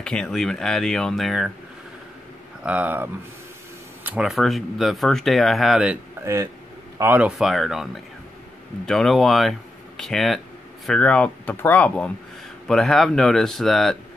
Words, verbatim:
I can't leave an Addy on there. Um, when I first, the first day I had it, it auto fired on me. Don't know why. Can't figure out the problem. But I have noticed that